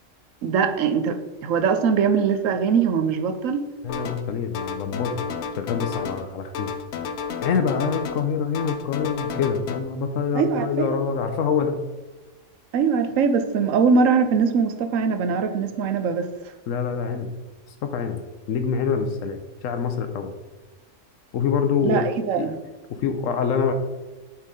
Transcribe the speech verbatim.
ده انت، هو ده اصلا بيعمل لسه اغاني؟ هو مش بطل؟ لا لا بطلين يعني دمار، شغال بس على على خفيف. انا بقى القاهرة هنا القاهرة كده، أنا بطير ايوه عارفاه. طيارات، عارفة هو ده. ايوه عارفاه، بس م- اول مره اعرف ان اسمه مصطفى عنب، انا اعرف ان اسمه عنبه بس. لا لا لا عنب، مصطفى عنب نجم عنب بالسلام، شاعر مصر الأول. وفي برضو، لا ايه ده؟ وفي اللي أنا